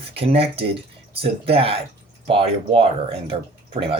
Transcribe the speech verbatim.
connected to that body of water, and they're pretty much